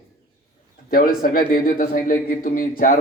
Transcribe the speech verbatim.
त्यावेळेस सगळ्या देवदेवता सांगितलं की तुम्ही चार